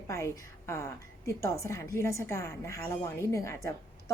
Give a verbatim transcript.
ไปติดต่อสถานที่ราชการนะคะระวังนิดนึงอาจจะ